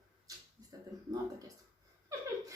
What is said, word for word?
Niestety, no tak jest.